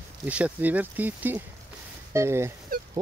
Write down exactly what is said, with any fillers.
Vi siete divertiti e